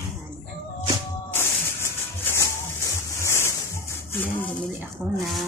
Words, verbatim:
Then, bumili ako na